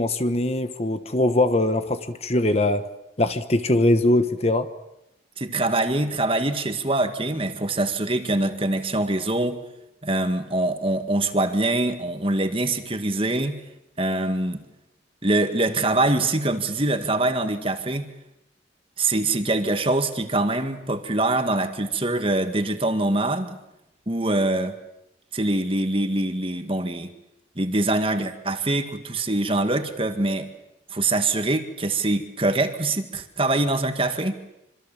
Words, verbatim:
mentionné, il faut tout revoir euh, l'infrastructure et la, l'architecture réseau, et cetera. Tu sais, travailler, travailler de chez soi, OK, mais il faut s'assurer que notre connexion réseau, euh, on, on, on soit bien, on, on l'ait bien sécurisé. Euh, le, le travail aussi, comme tu dis, le travail dans des cafés, c'est, c'est quelque chose qui est quand même populaire dans la culture euh, digital nomade, où euh, tu sais, les, les, les, les, les, bon, les, les designers graphiques ou tous ces gens-là qui peuvent, mais faut s'assurer que c'est correct aussi de travailler dans un café.